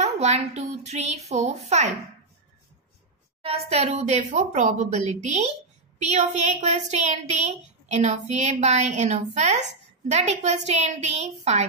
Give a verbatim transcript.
one, two, three, four, five. Therefore, probability P of A equals to N T, N of A by N of S, that equals to N T, five.